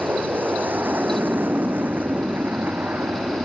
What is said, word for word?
(no speech)